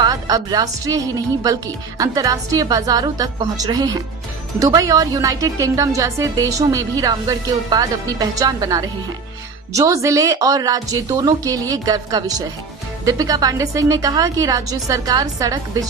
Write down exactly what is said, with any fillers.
उत्पाद अब राष्ट्रीय ही नहीं बल्कि अंतर्राष्ट्रीय बाजारों तक पहुंच रहे हैं। दुबई और यूनाइटेड किंगडम जैसे देशों में भी रामगढ़ के उत्पाद अपनी पहचान बना रहे हैं, जो जिले और राज्य दोनों के लिए गर्व का विषय है। दीपिका पांडे सिंह ने कहा कि राज्य सरकार सड़क, बिजली